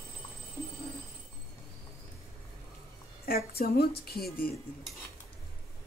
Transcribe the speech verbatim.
এক চামচ ঘি দিয়ে দিলাম।